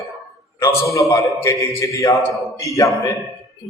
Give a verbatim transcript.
နောက်ဆုံးတော့ပါလေကဲကဲချင်းတရားကျွန်တော်ပြရမယ်